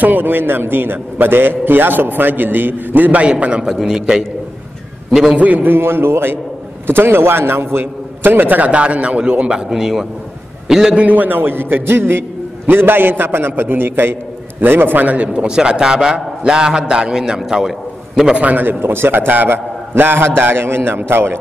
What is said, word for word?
sõngd wẽnnaam dĩinã bade tɩ yaa soab fãa gilli ned ba yen pa nan pa dũni kay neb n vɩɩm dũni wã n looge tɩ tõnd me wa n na n vɩɩm tõnd me tara daar n na n wa loog n bas dũni wã illa dũni wã na n wa yika gilli ned ba yen tã pa nan pa dũni kay la nebã fãa na n leb n tʋg n sega taaba la a sãd daar wẽnnaam taoore nebã fãa na n leb n tʋg n sega taaba la a sãd daar wẽnnaam taoore